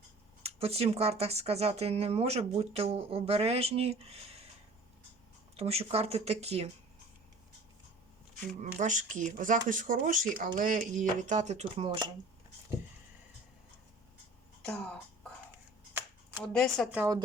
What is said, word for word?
по цим картах сказати не можу, будьте обережні, тому що карти такі важкі. Захист хороший, але її літати тут може. Так, Одеса та Одеса.